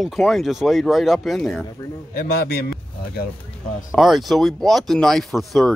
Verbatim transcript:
Old coin just laid right up in there. Never know. It might be a... I got a process. All right, so we bought the knife for thirty.